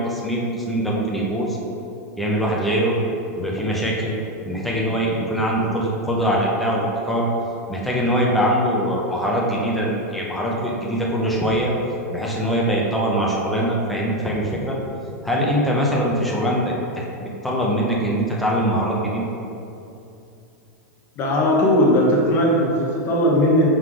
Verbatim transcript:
تصميم التصميم ده ممكن يبوظ، يعمل واحد غيره، يبقى في مشاكل، محتاج ان هو يكون عنده قدره على الابداع والابتكار، محتاج ان هو يبقى عنده مهارات جديده، يعني مهارات جديده كل شويه، بحيث ان هو يبقى يتطور مع الشغلانه. فاهم فاهم الفكره؟ هل انت مثلا في شغلانتك بتطلب منك ان انت تتعلم مهارات جديده؟ ده على طول، ده بتتمنى بتتطلب مني